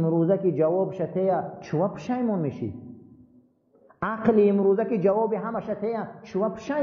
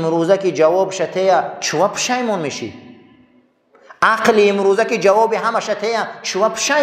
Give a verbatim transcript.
امروزه که جواب شتیه چوه پشیمون میشی. عقل امروزه که جواب همه شتیه چوه پشیمون